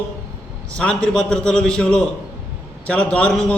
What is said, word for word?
శాంతి భద్రతల విషయంలో చాలా దారుణంగా